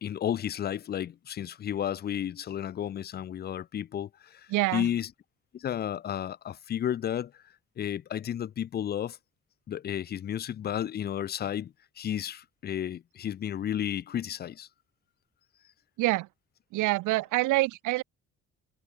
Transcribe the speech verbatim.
in all his life, like since he was with Selena Gomez and with other people. Yeah. He's, he's a, a, a figure that uh, I think that people love the, uh, his music, but in other side, he's uh, he's been really criticized. Yeah. Yeah, but I like I